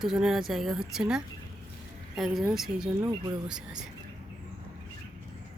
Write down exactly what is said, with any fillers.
দুজনের আর জায়গা হচ্ছে না, একজন সেই জন্য উপরে বসে আছে।